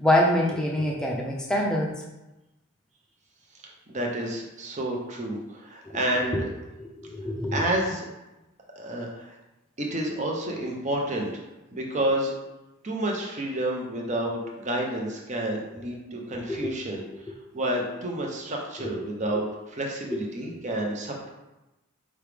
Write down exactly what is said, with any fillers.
while maintaining academic standards. That is so true. And as uh, it is also important because too much freedom without guidance can lead to confusion, while too much structure without flexibility can